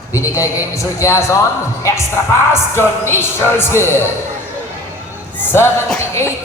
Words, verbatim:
Binigay kay Mister Quezon. Extra pass. John Nish. Good. seventy-eight